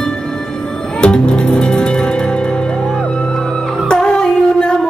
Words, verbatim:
Hay un amor